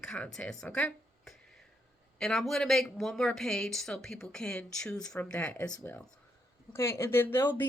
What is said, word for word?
contest, okay? And I'm going to make one more page so people can choose from that as well. Okay, and then there'll be